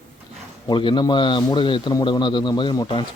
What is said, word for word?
உங்களுக்கு என்ன மூடை எத்தனை மூடை வேணும் அது தகுந்த மாதிரி நம்ம ட்ரான்ஸ்